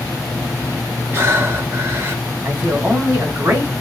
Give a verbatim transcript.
I feel only a great